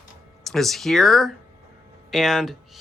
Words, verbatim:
is here and